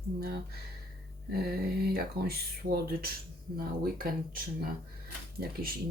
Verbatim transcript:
na y, jakąś słodycz na weekend czy na jakieś inne